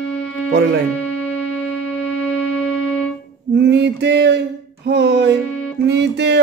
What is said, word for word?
পরের লাইন নিতে হয় নিতে